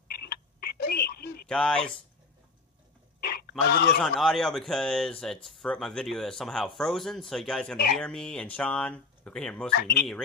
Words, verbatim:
Guys, my video's on audio because it's fr my video is somehow frozen, so you guys are gonna hear me and Sean. You can hear mostly me.